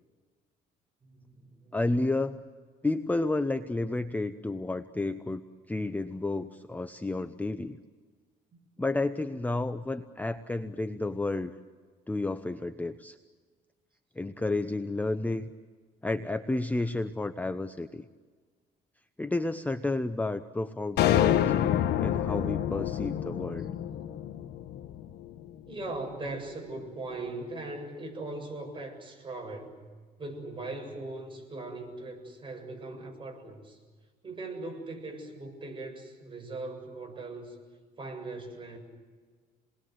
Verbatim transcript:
Earlier, people were like limited to what they could read in books or see on T V. But I think now one app can bring the world to your fingertips, encouraging learning and appreciation for diversity. It is a subtle but profound shift in how we perceive the world. Yeah, that's a good point, and it also affects travel. With mobile phones, planning trips has become effortless. You can look tickets, book tickets, reserve hotels, find restaurant,